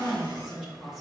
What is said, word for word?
Oh, such a positive.